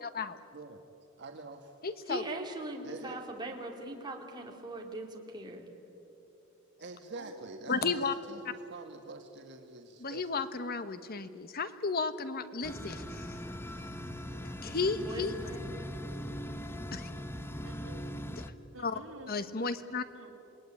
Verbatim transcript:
help out. Yeah, I know. He's so he actually filed for bankruptcy. He probably can't afford dental care. Exactly. That's but he walking around. But he walking around with chains. How you walking around? Listen, he he. Oh, it's moist.